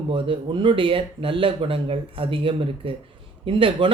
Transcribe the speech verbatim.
போது உன்னுடைய நல்ல குணங்கள் அதிகம் இருக்குது. இந்த குணம்